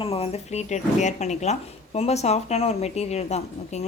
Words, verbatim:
நம்ம வந்து ஃப்ளீட் எடுத்து வேர் பண்ணிக்கலாம். ரொம்ப சாஃப்டான ஒரு மெட்டீரியல் தான். ஓகேங்களா.